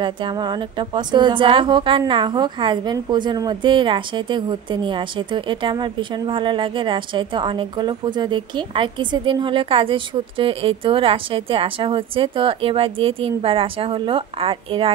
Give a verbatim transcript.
রাতে আমার অনেকটা পছন্দ। তো যা হোক আর না হোক হাজবেন্ড পুজোর মধ্যেই রাজশাহীতে ঘুরতে নিয়ে আসে, তো এটা আমার ভীষণ ভালো লাগে। রাজশাহীতে অনেকগুলো পুজো দেখি, আর কিছুদিন হলে কাজের সূত্রে এই তো রাজশাহীতে আসা হচ্ছে। তো এবার দিয়ে তিনবার আসা হলো, আর এরা